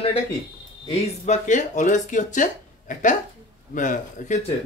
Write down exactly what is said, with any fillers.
এটা কি এইচ বা কে অলওয়েজ কি হচ্ছে একটা কি হচ্ছে